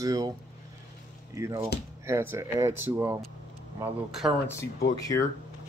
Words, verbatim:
Brazil. You know, had to add to um my little currency book here.